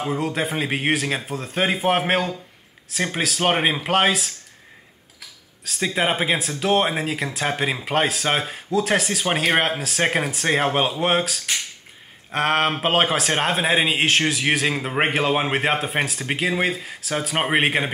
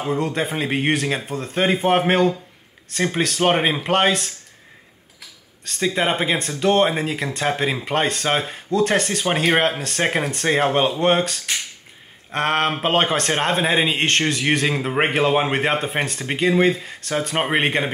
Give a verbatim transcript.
We will definitely be using it for the thirty-five mil. Simply slot it in place, stick that up against the door, and then you can tap it in place. So we'll test this one here out in a second and see how well it works. Um, but like I said, I haven't had any issues using the regular one without the fence to begin with, so it's not really going to be